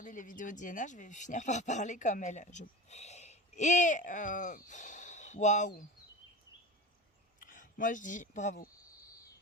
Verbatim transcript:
Les vidéos d'Iana, je vais finir par parler comme elle. Je... Et waouh wow. Moi je dis bravo.